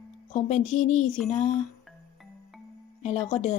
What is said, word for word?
คงเป็นที่นี่สินะแล้วเราก็เดิน